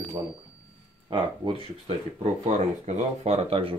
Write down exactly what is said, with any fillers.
Звонок. А, вот еще, кстати, про фару не сказал. Фара также